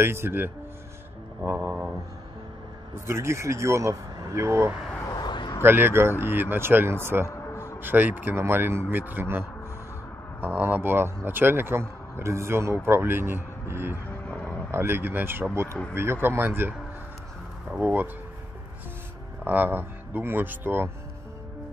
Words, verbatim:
Представители а, с других регионов, его коллега и начальница Шаипкина Марина Дмитриевна, она была начальником ревизионного управления, и а, Олег Геннадьевич работал в ее команде. Вот. А думаю, что